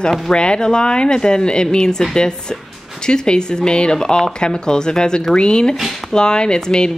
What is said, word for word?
a red line, then it means that this toothpaste is made of all chemicals. If it has a green line, it's made